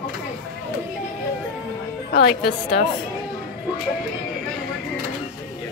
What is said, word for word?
I like this stuff.